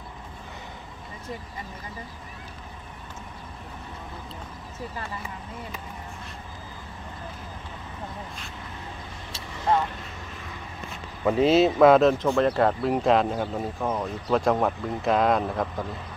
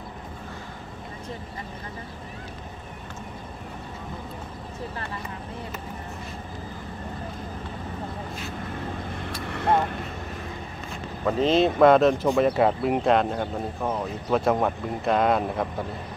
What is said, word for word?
เช็ดอันนี้กันเด้อเช็ดตาอาหารแม่เลยนะวันนี้มาเดินชมบรรยากาศบึงกาฬนะครับตอนนี้ก็อยู่ตัวจังหวัดบึงกาฬนะครับตอนนี้